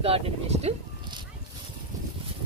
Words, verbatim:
garden waste